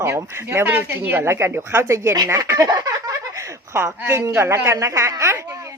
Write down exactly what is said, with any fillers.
หอมแม่วดีกินก่อนแล้วกันเดี๋ยวข้าวจะเย็นนะขอกินก่อนแล้วกันนะคะอ่ะ